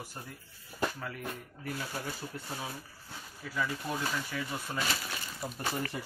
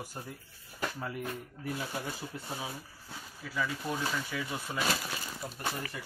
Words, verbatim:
వస్తుంది. మళ్ళీ దీనిలో కలర్ చూపిస్తున్నాను. ఇట్లాంటి ఫోర్ డిఫరెంట్ షేడ్స్ వస్తున్నాయి. Compulsory set